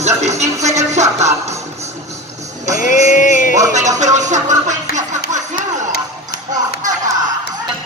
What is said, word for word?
The fifteen second shot. Hey. Ortega, pero esa por